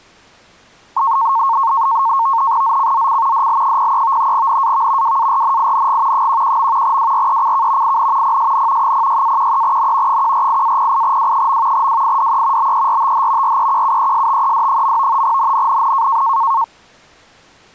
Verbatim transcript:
(no speech)